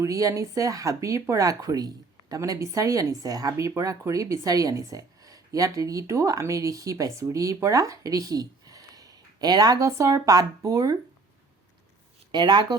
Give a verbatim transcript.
ঘূৰি আনিছে হাবিৰ পৰা খৰি, তাৰমানে বিচাৰি আনিছে, হাবিৰ পৰা খৰি বিচাৰি আনিছে। ইয়াত ৰিটো আমি ঋষি পাইছোঁ, ৰিৰ পৰা ঋষি। এৰা গছৰ পাতবোৰ এৰা